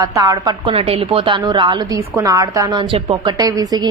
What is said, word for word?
తాడు పట్టుకున్నట్టు వెళ్ళిపోతాను, రాళ్ళు తీసుకుని ఆడతాను అని చెప్పి ఒక్కటే విసిగి